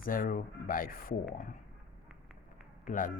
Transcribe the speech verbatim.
zero by four plus